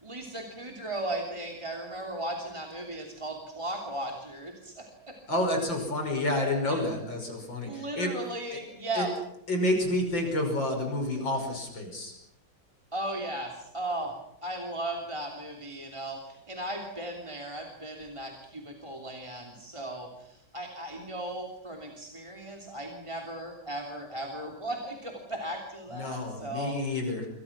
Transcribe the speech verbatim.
Lisa Kudrow, I think. I remember watching that movie. It's called Clock Watchers. Oh, that's so funny. Yeah, I didn't know that. That's so funny. Literally, it, yeah. It, it makes me think of uh, the movie Office Space. Oh, yes. Oh, I love that movie, you know. And I've been there. I've been in that cubicle land. So I, I know from experience, I never, ever, ever want to go back to that. No, so. Me either.